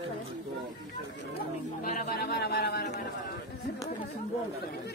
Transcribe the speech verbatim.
Para, para, para, para, para, para.